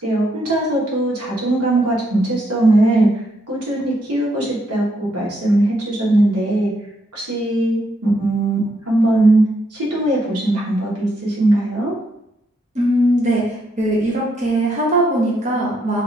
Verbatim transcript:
네, 혼자서도 자존감과 정체성을 꾸준히 키우고 싶다고 말씀을 해 주셨는데 혹시 음 한번 시도해 보신 방법이 있으신가요? 음 네. 그 이렇게 하다 보니까 막